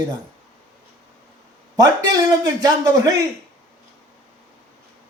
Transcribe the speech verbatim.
பட்டியல் இனத்தை சார்ந்தவர்கள்